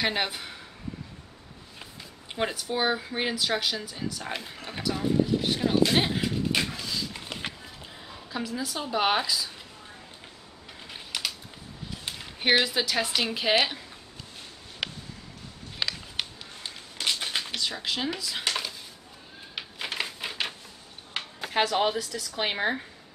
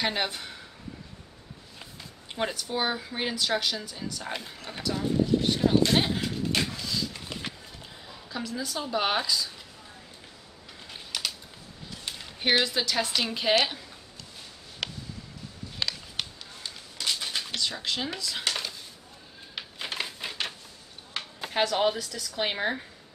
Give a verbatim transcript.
kind of what it's for, read instructions inside. Okay, so I'm just gonna open it. Comes in this little box. Here's the testing kit. Instructions. Has all this disclaimer.